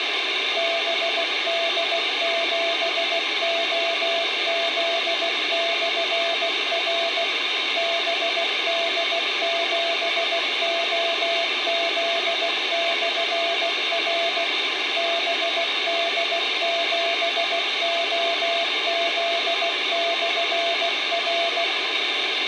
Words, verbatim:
(no speech)